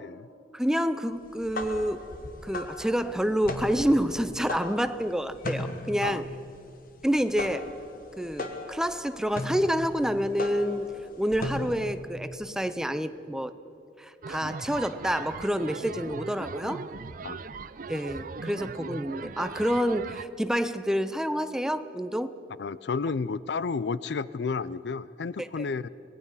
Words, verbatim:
네. 그냥 그 그 그 제가 별로 관심이 없어서 잘 안 봤던 것 같아요. 그냥 근데 인제 그 클래스 들어가서 한 시간 하고 나면은 "오늘 하루에 그 exercise 양이 뭐 다 채워졌다." 뭐 그런 메시지는 오더라고요. 네. 그래서 보고는 있는데 아 그런 디바이스들 사용하세요? 운동? 아 저는 뭐 따로 워치 같은 건 아니고요. 네네. 핸드폰에